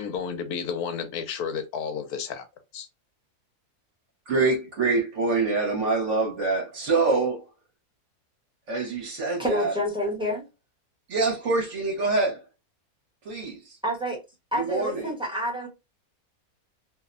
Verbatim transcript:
I'm going to be the one that makes sure that all of this happens. Great, great point, Adam. I love that. So, as you said Can that... Can I jump in here? Yeah, of course, Jeannie. Go ahead. Please. As I, as I listen to Adam,